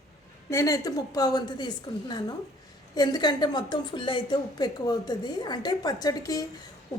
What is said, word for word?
నేనైతే ముప్పావు వంతు తీసుకుంటున్నాను, ఎందుకంటే మొత్తం ఫుల్ అయితే ఉప్పు ఎక్కువ అవుతుంది. అంటే పచ్చడికి